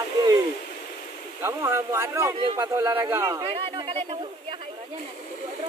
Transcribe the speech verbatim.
Kamu hamu adrop yang patol olahraga.